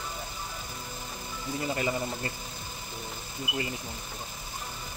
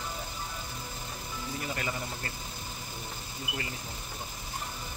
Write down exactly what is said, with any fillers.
Hindi nyo na kailangan ng magnet. So, yung coil na mismo.